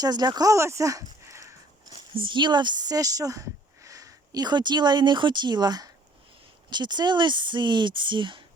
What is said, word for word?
Я злякалася, з'їла все, що і хотіла, і не хотіла. Чи це лисиці?